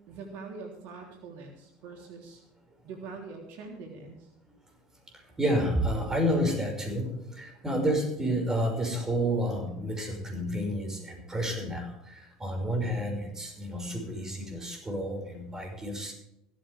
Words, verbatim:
the value of thoughtfulness versus the value of trendiness? Yeah, uh, I noticed that too. Now, there's the, uh, this whole um, mix of convenience and pressure now. On one hand, it's you know super easy to scroll and buy gifts